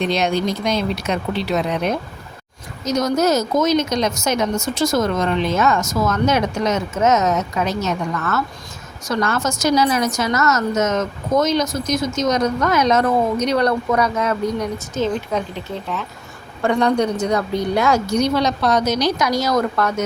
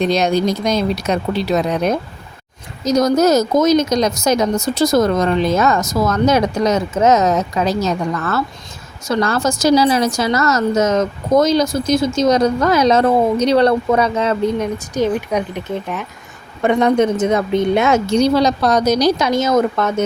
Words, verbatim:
தெரியாது. இன்றைக்கி தான் என் வீட்டுக்கார் கூட்டிகிட்டு வர்றாரு. இது வந்து கோயிலுக்கு லெஃப்ட் சைடு அந்த சுற்றுச்சுவர் வரும் இல்லையா, ஸோ அந்த இடத்துல இருக்கிற கடைங்க இதெல்லாம். ஸோ நான் ஃபஸ்ட்டு என்ன நினச்சேன்னா, அந்த கோயிலை சுற்றி சுற்றி வர்றது தான் எல்லோரும் கிரிவலம் போகிறாங்க அப்படின்னு நினச்சிட்டு என் வீட்டுக்கார்கிட்ட கேட்டேன். அப்புறம் தான் தெரிஞ்சது அப்படி இல்லை, கிரிவல பாதைனே தனியாக ஒரு பாதை